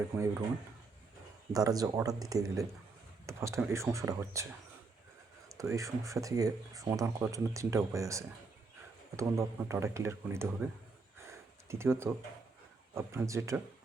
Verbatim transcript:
Everyone, দারাজে order দিতে গেলে তো ফার্স্ট টাইম এই সমস্যাটা হচ্ছে। তো এই সমস্যা থেকে সমাধান করার জন্য তিনটা উপায় আছে। প্রথমত আপনার ডাটা ক্লিয়ার করে নিতে হবে। দ্বিতীয়ত আপনার যেটা